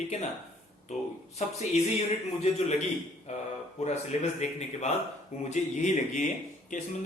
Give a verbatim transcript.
ठीक है ना। तो सबसे इजी यूनिट मुझे जो लगी पूरा सिलेबस देखने के बाद वो मुझे यही लगी है कि इसमें